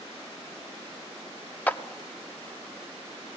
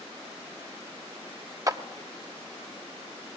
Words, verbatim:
(no speech)